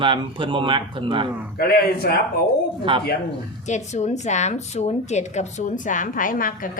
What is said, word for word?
ว่าเพิ่นบ่มักเพิ่นว่าก็เลยสลับเอาผู้เขียนเจ็ดศูนย์สาม ศูนย์เจ็ดกับศูนย์สามไผมักกับ